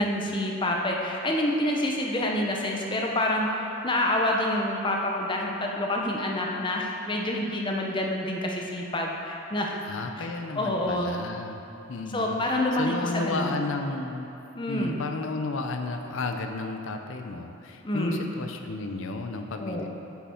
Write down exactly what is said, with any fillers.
Si papa, eh. I mean pinagsisilbihan in a sense pero parang naaawa din yung papa ko dahil tatlo kaming anak na medyo hindi naman gano'n din kasisipag na Ah, kaya naman oo. pala. So, Mm. parang So, lumaki ako sa naunawaan gano'n. ng mm, Hmm. parang naunawaan na kaagad ng tatay mo yung Mm. sitwasyon ninyo ng pamilya. Oo.